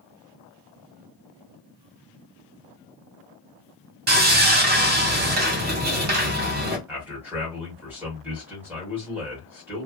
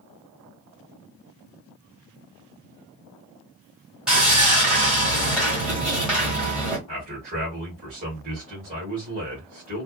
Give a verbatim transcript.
After traveling for some distance, I was led, still